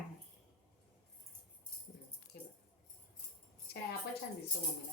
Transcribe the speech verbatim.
छान आपण छान दिसतो मम्मीला.